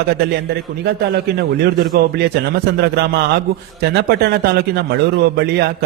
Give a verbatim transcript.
ಭಾಗದಲ್ಲಿ ಅಂದರೆ ಕುಣಿಗಲ್ ತಾಲೂಕಿನ ಹುಲಿಯೂರು ದುರ್ಗ ಹೋಬಳಿಯ ಚನ್ನಮಸಂದ್ರ ಗ್ರಾಮ ಹಾಗೂ ಚನ್ನಪಟ್ಟಣ ತಾಲೂಕಿನ ಮಳೂರು ಹೋಬಳಿಯ